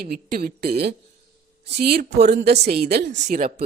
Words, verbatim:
விட்டுவிட்டு சீர் பொருந்த செய்தல் சிறப்பு.